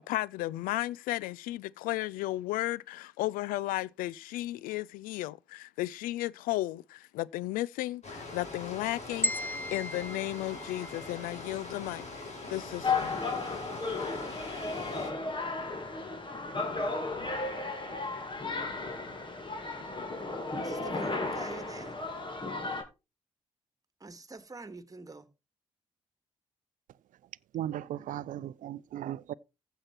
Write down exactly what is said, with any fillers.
positive mindset, and she declares your word over her life that she is healed, that she is whole, nothing missing, nothing lacking, in the name of Jesus. And I yield the mic to sister. Sister Veronica, are you there? Uh, Sister Fran, you can go. Wonderful Father, we thank you. We pray.